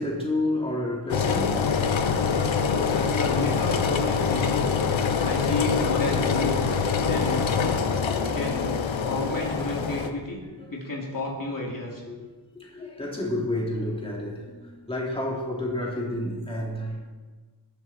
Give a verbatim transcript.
a tool or a replacement. It can spark new ideas. That's a good way to look at it. Like how photography didn't end